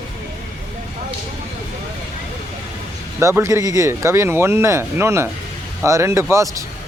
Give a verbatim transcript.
Double கிரிக்கிக்கு Kavin ஒன்று, இன்னொன்று ரெண்டு ஃபாஸ்ட்.